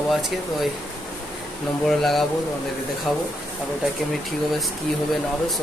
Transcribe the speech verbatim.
আজকে তো ওই নম্বরে লাগাবো, তোমাদেরকে দেখাবো আর ওটা কেমনি ঠিক হবে, কি হবে না হবে।